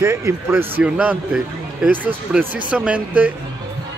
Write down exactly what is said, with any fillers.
Qué impresionante. Esto es precisamente